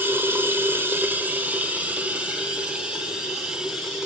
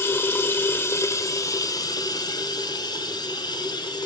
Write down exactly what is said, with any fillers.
(no speech)